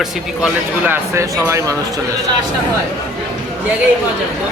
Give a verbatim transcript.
University কলেজগুলো আছে, সবাই মানুষ চলে আসে।